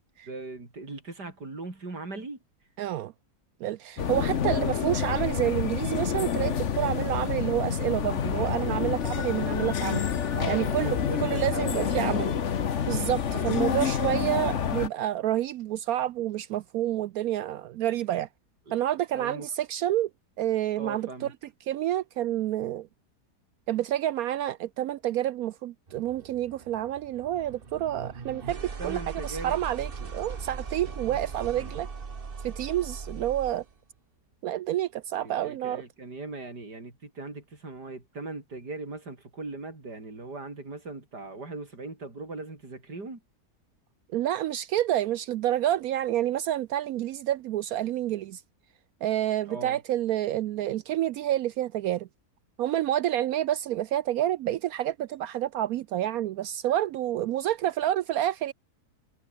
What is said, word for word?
ده التسعة كلهم فيهم عملي؟ اه. لل- هو حتى اللي ما فيهوش عمل زي الانجليزي مثلا تلاقي الدكتور عامل له عمل اللي هو اسئله برضه، اللي هو انا هعمل لك عمل انا هعمل لك عمل. يعني كله كله لازم يبقى فيه عمل. بالظبط. فالموضوع شويه بيبقى رهيب وصعب ومش مفهوم والدنيا غريبه يعني. فالنهارده كان انا عندي مك... سيكشن مع اه دكتوره فاهمك. الكيمياء. كان كانت بتراجع معانا الثمان تجارب المفروض ممكن يجوا في العملي، اللي هو يا دكتورة احنا بنحبك كل تمن حاجة بس تجارب حرام عليكي اه ساعتين وواقف على رجلك في تيمز اللي هو. لا الدنيا كانت صعبة قوي يعني كان النهاردة. كان ياما، يعني يعني انت عندك تسع مواد، تمن تجارب مثلا في كل مادة، يعني اللي هو عندك مثلا بتاع واحد وسبعين تجربة لازم تذاكريهم. لا مش كده، مش للدرجات دي يعني. يعني مثلا بتاع الانجليزي ده بيبقوا سؤالين انجليزي. آه اه. بتاعة ال ال الكيمياء دي هي اللي فيها تجارب. هما المواد العلمية بس اللي بيبقى فيها تجارب، بقية الحاجات بتبقى حاجات عبيطة يعني، بس برضه مذاكرة في الأول وفي الآخر.